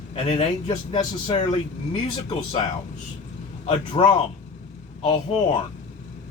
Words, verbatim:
And it ain't just necessarily musical sounds. A drum, a horn,